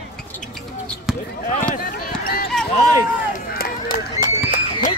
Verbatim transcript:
Good pass. Nice.